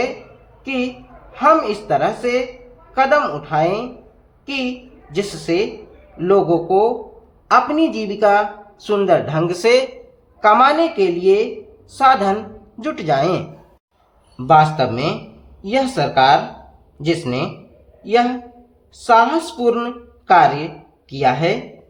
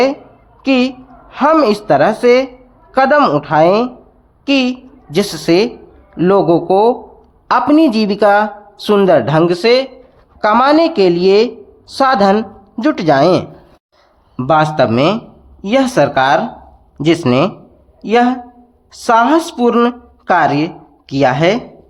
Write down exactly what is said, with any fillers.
कि हम इस तरह से कदम उठाएं कि जिससे लोगों को अपनी जीविका सुंदर ढंग से कमाने के लिए साधन जुट जाएं। वास्तव में यह सरकार जिसने यह साहसपूर्ण कार्य किया है